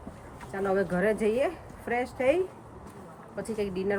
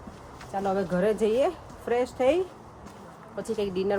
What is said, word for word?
ચાલો હવે ઘરે જઈએ, ફ્રેશ થઈ પછી કંઈક ડિનર